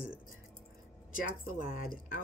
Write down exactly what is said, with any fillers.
Jack the Lad out